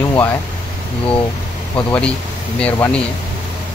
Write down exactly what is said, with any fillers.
हुआ है वो बहुत बड़ी मेहरबानी है।